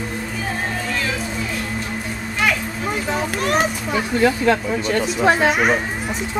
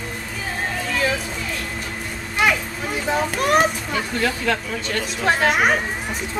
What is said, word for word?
Les couleurs, tu vas prendre. Assis-toi là. Assis-toi.